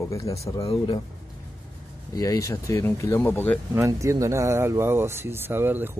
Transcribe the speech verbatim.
porque es la cerradura. Y ahí ya estoy en un quilombo porque no entiendo nada, lo hago sin saber de jugar.